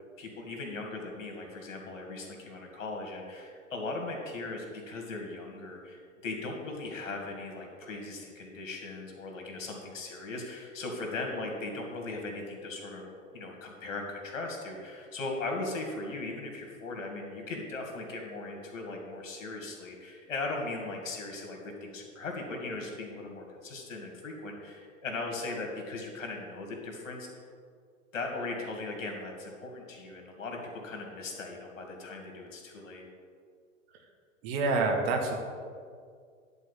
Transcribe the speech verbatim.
people even younger than me. Like, for example, I recently came out of college, and a lot of my peers, because they're younger, they don't really have any like pre-existing conditions or like, you know, something serious. So for them, like they don't really have anything to sort of, you know, compare and contrast to. So I would say for you, even if you're forty, I mean, you can definitely get more into it, like more seriously. And I don't mean like seriously, like lifting super heavy, but you know, just being a little more consistent and frequent. And I would say that because you kind of know the difference, that already tells you again that's important to you. And a lot of people kind of miss that, you know, by the time they do, it's too late. Yeah, that's